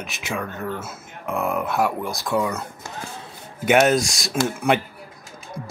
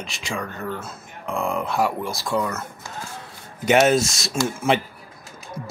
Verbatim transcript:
Charger uh, Hot Wheels car. Guys, my